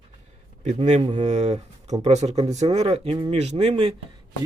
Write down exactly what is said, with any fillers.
Під ним компресор кондиціонера, і між ними